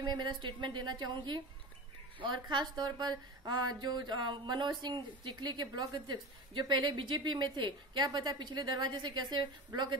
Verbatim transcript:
मैं मेरा स्टेटमेंट देना चाहूंगी और खास तौर पर जो मनोज सिंह चिखली के ब्लॉक अध्यक्ष जो पहले बीजेपी में थे, क्या पता पिछले दरवाजे से कैसे ब्लॉक